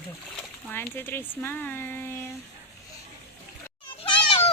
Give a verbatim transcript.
One, two, three, smile.